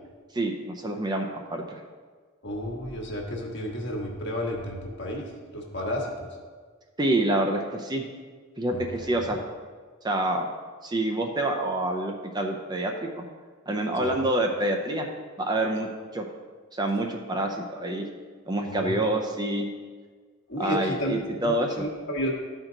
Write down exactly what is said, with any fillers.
Sí, nosotros miramos aparte. Uy, o sea que eso tiene que ser muy prevalente en tu país, los parásitos. Sí, la verdad es que sí. Fíjate que Ok, sí, o sea, o sea, si vos te vas al hospital pediátrico, al menos sí. hablando de pediatría, va a haber muchos, o sea, muchos parásitos ahí, como escabiosis, Uy, aquí ay, y, y también todo mucho eso. escabio-